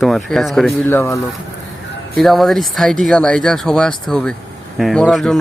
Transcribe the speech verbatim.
তোমার কাজ করে? আলহামদুলিল্লাহ ভালো। এটা আমাদের স্থায়ী ঠিকানা, এই যা সবাই আসতে হবে মরার জন্য।